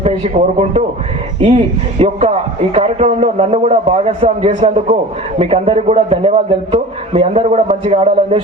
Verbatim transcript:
చేసి కోరుకుంటూ ఈ యొక్క ఈ కార్యక్రమంలో నన్ను కూడా భాగస్వామ్యం చేసినందుకు మీకు అందరికీ కూడా ధన్యవాదాలు తెలుపుతూ మీ అందరూ కూడా మంచిగా ఆడాలని